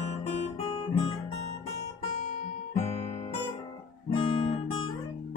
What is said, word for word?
(no speech)